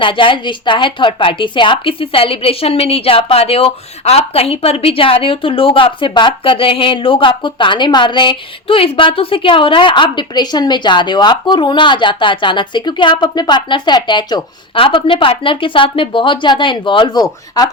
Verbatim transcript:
नाजायज रिश्ता है थर्ड पार्टी से, आप किसी सेलिब्रेशन में नहीं जा पा रहे हो, आप कहीं पर भी जा रहे हो तो लोग आपसे बात कर रहे हैं, लोग आपको ताने मार रहे हैं, तो इस बातों से क्या हो रहा है, आप डिप्रेशन में जा रहे हो, आपको रोना आ जाता है अचानक से, क्योंकि आप अपने पार्टनर से अटैच हो, आप अपने पार्टनर के साथ में बहुत ज्यादा इन्वॉल्व हो, आप